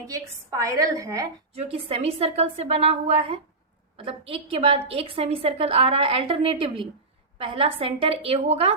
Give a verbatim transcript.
कि एक स्पाइरल है जो कि सेमी सर्कल से बना हुआ है, मतलब एक के बाद एक सेमी सर्कल आ रहा है अल्टरनेटिवली। पहला सेंटर ए होगा